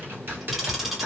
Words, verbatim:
(no speech)